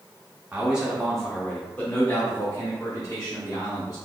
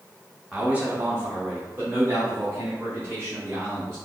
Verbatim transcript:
I always had a bonfire ready, but no doubt the volcanic reputation of the island was